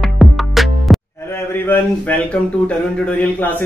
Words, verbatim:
Hello everyone, welcome to Tarun Tutorial Classes.